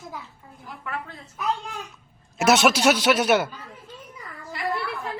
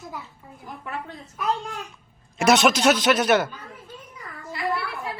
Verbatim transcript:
এটা সরতে সরতে সরতে সরতে